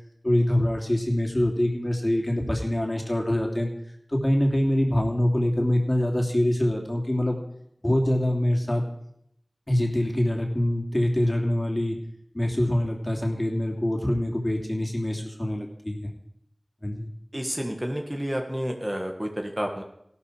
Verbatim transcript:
थोड़ी घबराहट-सी ऐसी महसूस होती है कि मेरे शरीर के अंदर पसीने आना स्टार्ट हो जाते हैं। तो कहीं न कहीं मेरी भावनाओं को लेकर मैं इतना ज़्यादा सीरियस हो जाता हूँ कि मतलब बहुत ज़्यादा मेरे साथ ऐसे दिल की धड़कन तेज़-तेज़ धड़कने वाली महसूस होने लगता है संकेत मेरे को, और थोड़ी मेरे को बेचैनी-सी महसूस होने लगती है। हाँ जी। इससे निकलने के लिए आपने अ, कोई तरीका अपना